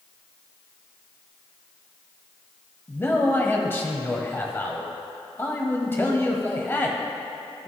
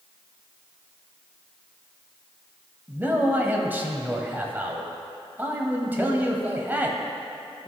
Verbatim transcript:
No, I haven't seen your half hour. I wouldn't tell you if I had.